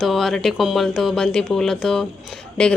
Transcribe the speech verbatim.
అరటి కొమ్మలతో బంతి పూలతో డెకరేషన్